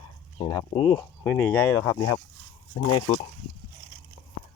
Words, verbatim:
นี่นะครับอู้ไม่หนีใหญ่แล้วครับนี่ครับไม่ใหญ่สุด